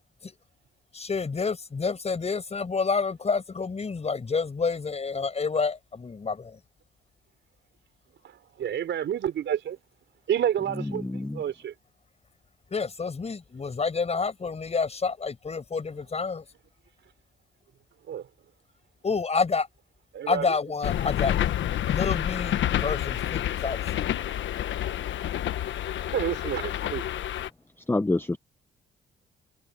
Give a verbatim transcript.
Shit, Dip, Dip said they sample a lot of classical music like Just Blaze and uh, A-Rap. I mean, my bad. Yeah, A-Rap music do that shit. He make a lot of Swiss beats on shit. Yeah, Swiss Beats was right there in the hospital when he got shot like three or four different times. Huh. Ooh, I got, A-Rap I got one. I got Lil B versus fifty Type. Stop this.